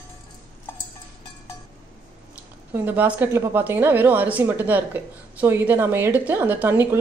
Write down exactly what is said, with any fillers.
So இந்த பாஸ்கெட்டில் இப்போ பார்த்தீங்கன்னா வெறும் அரிசி மட்டும்தான் இருக்குது. ஸோ இதை நம்ம எடுத்து அந்த தண்ணிக்குள்ளே